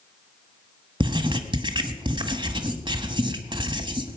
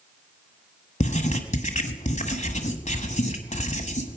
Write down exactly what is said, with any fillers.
(no speech)